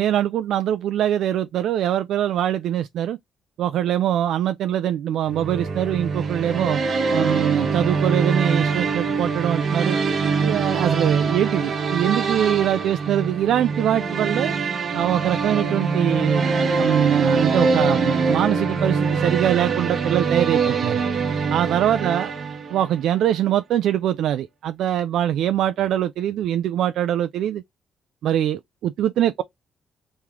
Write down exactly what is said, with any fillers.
నేననుకుంటున్నా అందరూ పులిలాగే తయారవుతున్నారు. ఎవరి పిల్లలు వాళ్ళే తినేస్తున్నారు. ఒకళ్ళేమో అన్నం తినలేదని మొ మొబైల్ ఇస్తున్నారు. ఇంకొకళ్ళేమో ఆహ్, చదువుకోలేదని ఇష్టమొచ్చినట్టు కొట్టడం అంటున్నారు. ఆహ్, అసలు ఏంటిది? ఎందుకు ఇలా చేస్తున్నారు? ఇలాంటి వాటి వల్లే ఆహ్, ఒక రకమైనటువంటి హ్మ్, అంటే ఒక మానసిక పరిస్థితి సరిగా లేకుండా పిల్లలు తయారైపోతున్నారు. ఆ తర్వాత ఒక జనరేషన్ మొత్తం చెడిపోతున్నది. అత వాళ్ళకి ఏం మాట్లాడాలో తెలీదు. ఎందుకు మాట్లాడాలో తెలీదు. మరి ఉత్తి ఉత్తినే